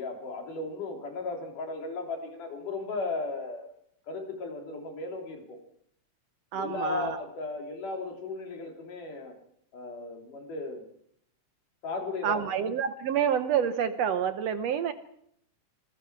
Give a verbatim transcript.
அப்போ அதுல இன்னும் கண்ணதாசன் பாடல்கள்லாம் பாத்தீங்கன்னா ரொம்ப ரொம்ப கருத்துக்கள் வந்து ரொம்ப மேலோங்கி இருக்கும். எல்லா ஒரு சூழ்நிலைகளுக்குமே வந்து சார்புடைய எல்லாத்துக்குமே வந்து அது செட் ஆகும். அதுல மெயின்